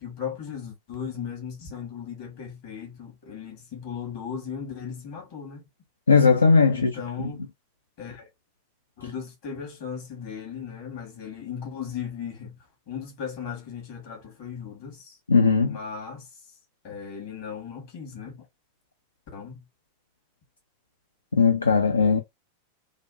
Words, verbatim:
que o próprio Jesus, mesmo sendo o líder perfeito, ele discipulou doze e um deles se matou, né? Exatamente. Então, é, Judas teve a chance dele, né? Mas ele, inclusive, um dos personagens que a gente retratou foi Judas, Uhum. mas é, ele não, não quis, né? Então, Hum, Cara, é.